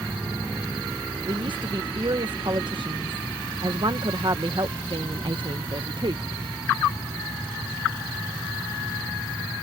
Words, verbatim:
We used to be furious politicians, as one could hardly help being in eighteen thirty-two.